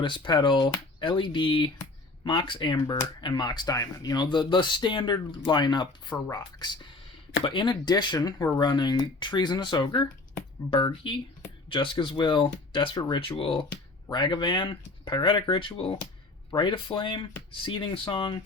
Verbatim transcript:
Lotus Petal, L E D, Mox Amber, and Mox Diamond. You know, the, the standard lineup for rocks. But in addition, we're running Treasonous Ogre, Bergie, Jessica's Will, Desperate Ritual, Ragavan, Pyretic Ritual, Rite of Flame, Seething Song,